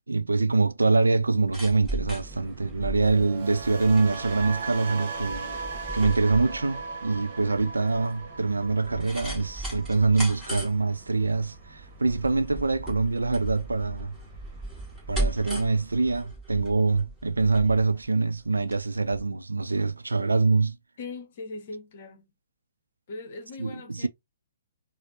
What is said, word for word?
Y pues sí, como toda el área de cosmología me interesa bastante. El área del- de estudiar el universo a gran escala es algo que, que me interesa mucho. Y pues ahorita terminando la carrera estoy pensando en buscar maestrías, principalmente fuera de Colombia, la verdad, para, para hacer una maestría. Tengo, he pensado en varias opciones. Una de ellas es Erasmus. No sé si has escuchado Erasmus. Sí, sí, sí, sí, claro. Pues es, es muy buena Sí, opción. sí,